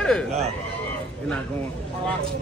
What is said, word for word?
Yeah. Nah. You're not going.